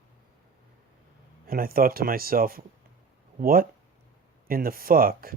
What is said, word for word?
And I thought to myself, what in the fuck